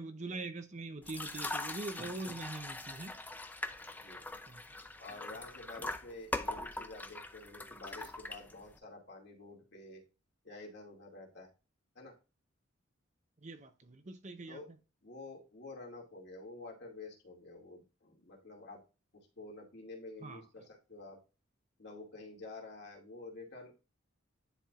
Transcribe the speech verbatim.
जुलाई अगस्त में ही होती होती है, वो भी रोज नहीं होती है। और यहाँ के बारिश में ये भी चीज़ आप देखते होंगे कि बारिश के बाद बहुत सारा पानी रोड पे या इधर उधर रहता है है ना। ये बात तो बिल्कुल सही कही तो आपने। वो वो रन ऑफ हो गया, वो वाटर वेस्ट हो गया, वो मतलब आप उसको न पीने में यूज हाँ कर सकते हो आप, ना वो कहीं जा रहा है, वो रिटर्न